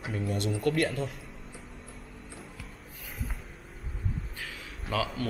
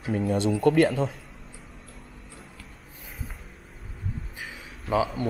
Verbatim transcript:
Mình dùng cốp điện thôi. Đó,